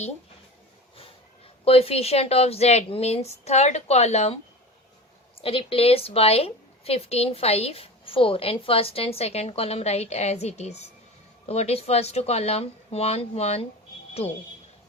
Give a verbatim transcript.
coefficient of Z means third column replaced by fifteen, five, four and first and second column write as it is. So what is first column? one, one, two.